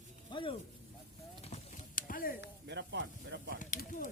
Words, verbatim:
Maju. Ale. Berapan, berapan. Ikut.